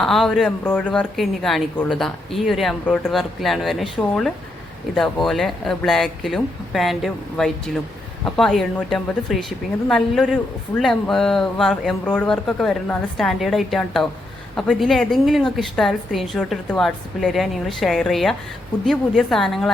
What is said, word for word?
ആ ഒരു embroidery work ഇനി കാണിക്കുള്ളൂ. ഇതാ ഈ ഒരു എംബ്രോയ്ഡറി വർക്കിലാണ് വരുന്നത്. ഷോള് ഇതേപോലെ ബ്ലാക്കിലും പാൻറ്റ് വൈറ്റിലും. അപ്പോൾ എണ്ണൂറ്റമ്പത് ഫ്രീ ഷിപ്പിംഗ്. ഇത് നല്ലൊരു ഫുൾ എംബ്രോയ്ഡറി വർക്കൊക്കെ വരുന്ന നല്ല സ്റ്റാൻഡേർഡ് ആയിട്ടാണ് കേട്ടോ. അപ്പോൾ ഇതിൽ ഏതെങ്കിലും നിങ്ങൾക്ക് ഇഷ്ടമായാൽ സ്ക്രീൻഷോട്ട് എടുത്ത് വാട്സപ്പിൽ തരിക, നിങ്ങൾ ഷെയർ ചെയ്യുക. പുതിയ പുതിയ സാധനങ്ങൾ